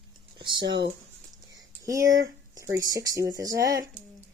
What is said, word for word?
So here, three sixty with his head.